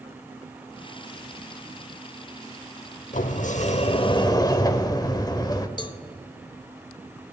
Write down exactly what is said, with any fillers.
(no speech)